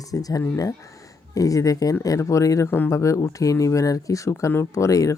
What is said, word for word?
জানি না। এই যে দেখেন, এরপরে এরকমভাবে উঠিয়ে নেবেন আর কি, শুকানোর পরে এরকম